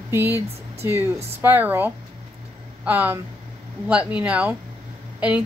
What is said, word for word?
beads to spiral, um, let me know. Anything